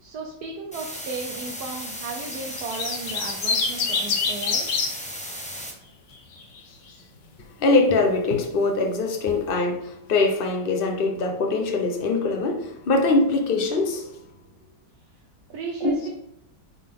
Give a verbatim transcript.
So speaking of staying informed, have you been following the advancements in A I? A little bit. It's both exhausting and terrifying, isn't it? The potential is incredible, but the implications. Preciously